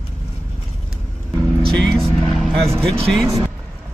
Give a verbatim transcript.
Cheese has good cheese.